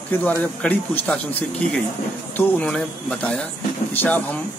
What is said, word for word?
के द्वारा जब कड़ी पूछताछ उनसे की गई तो उन्होंने बताया कि साहब हम